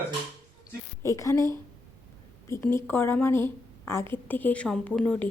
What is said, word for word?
এখানে পিকনিক করা মানে আগের থেকে সম্পূর্ণ